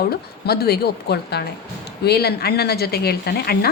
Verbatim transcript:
ಅವಳು ಮದುವೆಗೆ ಒಪ್ಕೊಳ್ತಾಳೆ. ವೇಲನ್ ಅಣ್ಣನ ಜೊತೆಗೆ ಹೇಳ್ತಾನೆ, ಅಣ್ಣ